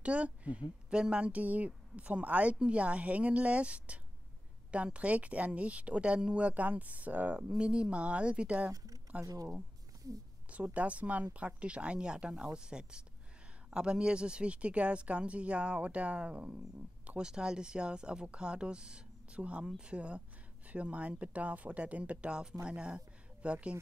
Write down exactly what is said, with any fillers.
Mhm. Wenn man die vom alten Jahr hängen lässt, dann trägt er nicht oder nur ganz äh, minimal wieder, also so dass man praktisch ein Jahr dann aussetzt. Aber mir ist es wichtiger, das ganze Jahr oder Großteil des Jahres Avocados zu haben für, für meinen Bedarf oder den Bedarf meiner Working